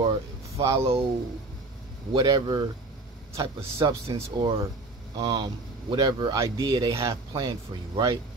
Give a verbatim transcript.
or follow whatever type of substance or um, whatever idea they have planned for you, right?